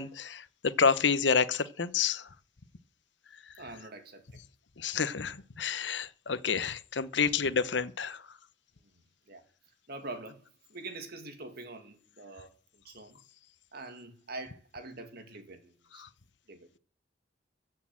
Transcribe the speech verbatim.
The trophy is your acceptance. I'm not accepting. Okay, completely different. Yeah, no problem. We can discuss this topic on the Zoom, and I I will definitely win in this debate.